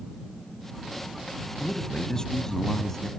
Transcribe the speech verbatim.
Politically, this region lies next